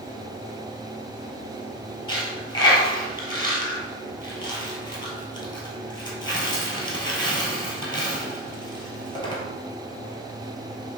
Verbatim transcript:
(no speech)